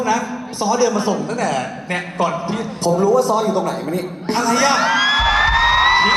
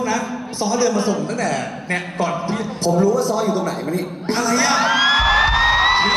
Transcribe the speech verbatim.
นะซอเดินมาส่งตั้งแต่เนี่ยก่อนที่ผมรู้ว่าซออยู่ตรงไหนมานี่อะไรอ่ะ